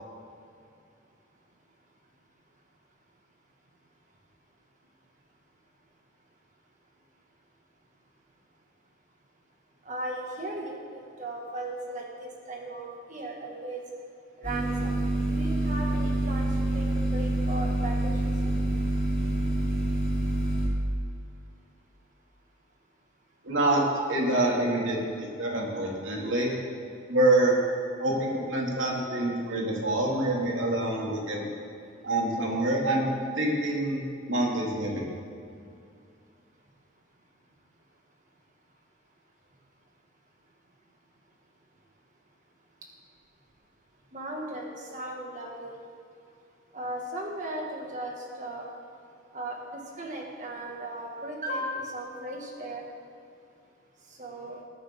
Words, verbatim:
I hear you. It uh, feels like this time of year always ramps up. Do you have any plans to take a break or vacation Not in the immediate future, unfortunately. We're hoping to plan something for the fall, maybe a long weekend um, somewhere. I'm thinking mountains, maybe. soon? Mountains sound lovely. Uh, somewhere to just uh, uh, disconnect and uh, breathe in some fresh air. So